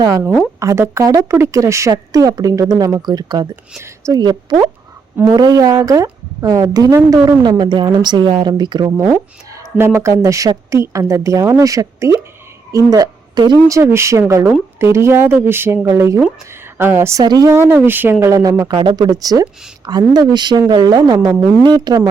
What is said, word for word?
அதை கடைப்பிடிக்கிற சக்தி அப்படின்றது நமக்கு இருக்காது. ஸோ எப்போ முறையாக தினந்தோறும் நம்ம தியானம் செய்ய ஆரம்பிக்கிறோமோ நமக்கு அந்த சக்தி, அந்த தியான சக்தி இந்த தெரிஞ்ச விஷயங்களும் தெரியாத விஷயங்களையும் சரியான விஷயங்களை நம்ம கடைப்பிடிச்சு அந்த விஷயங்கள்ல நம்ம முன்னேற்றம்